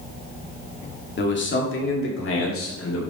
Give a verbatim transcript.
There was something in the glance and the